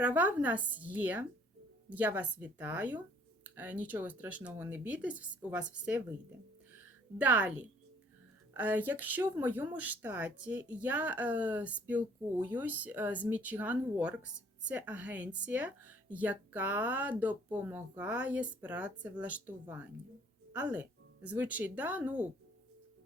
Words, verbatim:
Права в нас є. Я вас вітаю. Нічого страшного не бійтесь, у вас все вийде. Далі. Якщо в моєму штаті я е, спілкуюсь з Michigan Works, це агенція, яка допомагає з працевлаштуванням. Але звучить, да, ну,